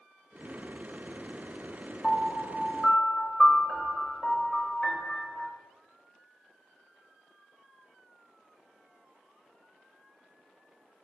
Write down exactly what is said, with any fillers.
(no speech)